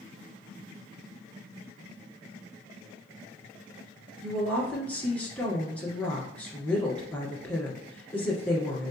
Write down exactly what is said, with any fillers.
You will often see stones and rocks riddled by the pit, as if they were